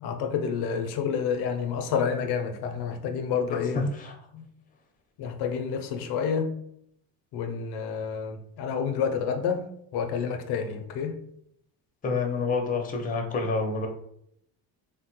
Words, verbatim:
اعتقد ال- الشغل ده يعني مأثر علينا جامد، فاحنا محتاجين برضو ايه، محتاجين نفصل شوية. ون انا هقوم دلوقتي اتغدى واكلمك تاني، اوكي؟ تمام، أنا برضه هشوف الحاجات كلها.